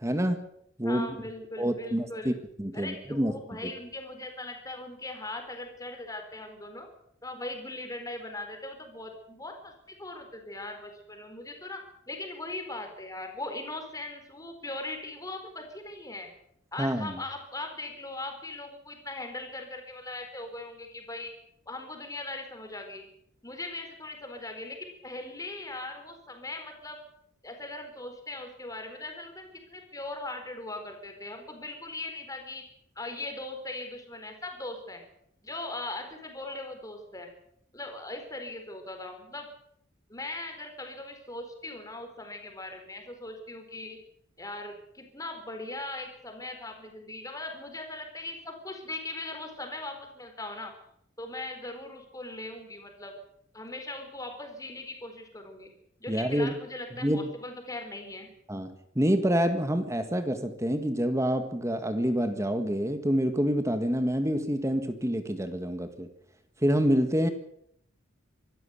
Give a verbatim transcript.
है ना? वो हाँ, बिल्कुल, बहुत मस्ती बिल्कुल। किस्म थे, अरे बहुत वो मस्ती थे। भाई उनके मुझे ऐसा लगता है उनके हाथ अगर चढ़ जाते हम दोनों तो हम वही गुल्ली डंडा ही बना देते। वो तो बहुत बहुत मस्तीखोर होते थे यार बचपन में, मुझे तो ना। लेकिन वही बात है यार, वो इनोसेंस, वो प्योरिटी वो अब बची नहीं है। आज हम हाँ, आप आप देख लो, आप भी लोगों को इतना हैंडल कर करके मतलब ऐसे हो गए होंगे कि भाई हमको दुनियादारी समझ आ गई। मुझे भी ऐसे थोड़ी समझ आ गई, लेकिन पहले यार वो समय मतलब ऐसे अगर हम सोचते हैं उसके बारे में तो ऐसा लगता है हम कितने प्योर हार्टेड हुआ करते थे। हमको बिल्कुल ये नहीं था कि अ, ये दोस्त है ये दुश्मन है, सब दोस्त है। जो अ, अच्छे से बोल रहे वो दोस्त है, मतलब अ, इस तरीके से होता था। मतलब मैं अगर कभी कभी सोचती हूँ ना उस समय के बारे में, ऐसा सोचती हूँ कि यार कितना बढ़िया एक समय था अपनी जिंदगी का। मतलब मुझे ऐसा लगता है कि सब कुछ दे के भी अगर वो समय वापस मिलता हो ना तो मैं जरूर उसको लेऊंगी। मतलब हमेशा उसको वापस जीने की कोशिश करूंगी, जो कि यार ये फिलहाल मुझे लगता है ये पॉसिबल तो खैर नहीं है। हाँ, नहीं पर यार हम ऐसा कर सकते हैं कि जब आप ग- अगली बार जाओगे तो मेरे को भी बता देना, मैं भी उसी टाइम छुट्टी लेके चला जाऊंगा। फिर फिर हम मिलते हैं।